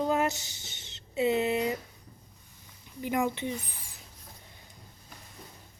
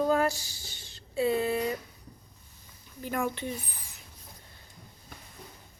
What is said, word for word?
var. Ee, bin altı yüz